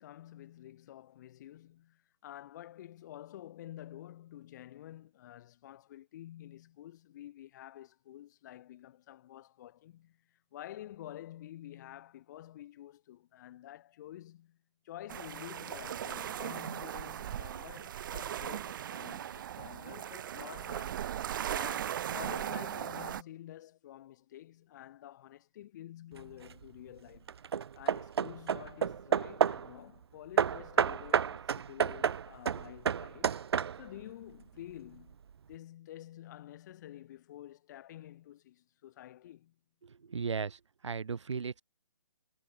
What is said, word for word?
comes with risks of misuse, and but it's also opened the door to genuine uh, responsibility in schools. We we have schools like become some was watching, while in college we we have because we choose to, and that choice choice reduce the responsibility. So uh, but growth uh, growth does not uh, growth does not shield us from mistakes, and the honesty feels closer to real life. And schools taught is right and wrong. College just delivered its delivered uh, right right. So do you feel this test unnecessary before stepping into soc- society? Yes, I do feel it's